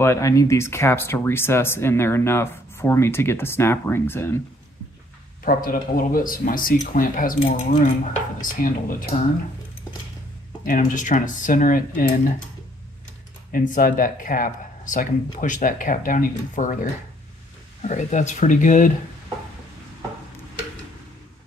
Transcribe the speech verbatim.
but I need these caps to recess in there enough for me to get the snap rings in. Propped it up a little bit so my C-clamp has more room for this handle to turn. And I'm just trying to center it in inside that cap so I can push that cap down even further. All right, that's pretty good.